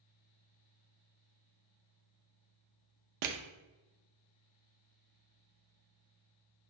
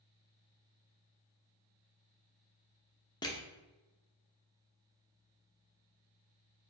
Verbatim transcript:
(no speech)